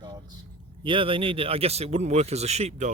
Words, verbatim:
dogs. Yeah, they need it. I guess it wouldn't work as a sheepdog.